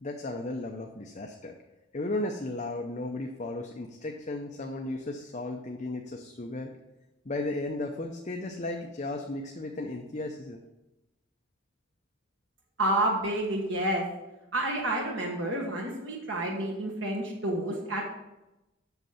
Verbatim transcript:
That's another level of disaster. Everyone is loud, nobody follows instructions, someone uses salt thinking it's a sugar. By the end, the food stages like chaos mixed with an enthusiasm. Ah, big, yes. I, I remember once we tried making French toast at